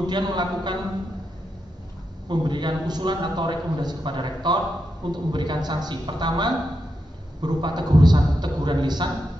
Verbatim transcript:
kemudian melakukan memberikan usulan atau rekomendasi kepada rektor untuk memberikan sanksi. Pertama, berupa teguran, teguran lisan